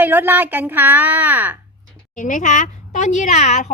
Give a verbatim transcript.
ไปรดลาดกันค่ะเห็นไหมคะต้นยี่หร่า